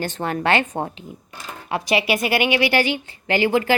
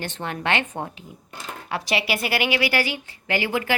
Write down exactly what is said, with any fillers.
Minus one by fourteen. अब check कैसे करेंगे बेटा जी, वैल्यू पुट कर